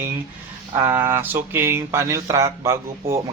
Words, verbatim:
uh, suking panel track bago po